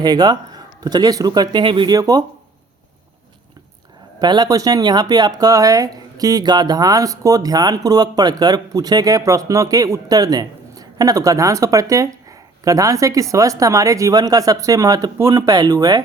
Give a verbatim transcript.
रहेगा। तो चलिए शुरू करते हैं वीडियो को। पहला क्वेश्चन यहाँ पे आपका है कि गद्यांश को ध्यानपूर्वक पढ़कर पूछे गए प्रश्नों के उत्तर दें, है ना। तो गद्यांश को पढ़ते हैं। गद्यांश है कि स्वस्थ हमारे जीवन का सबसे महत्वपूर्ण पहलू है।